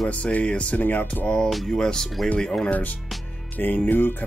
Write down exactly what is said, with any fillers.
U S A is sending out to all U S Whaley owners a new